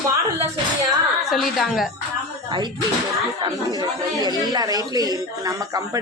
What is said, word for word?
சொல்லிட்டாங்க. எல்லா ரேட்லயும் இருக்கு நம்ம கம்பெனி